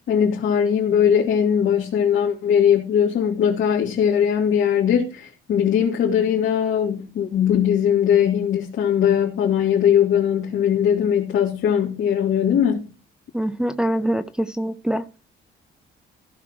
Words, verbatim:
Hani tarihin böyle en başlarından beri yapılıyorsa mutlaka işe yarayan bir yerdir. Bildiğim kadarıyla Budizm'de, Hindistan'da falan ya da yoganın temelinde de meditasyon yer alıyor, değil mi? Hı hı, evet evet kesinlikle.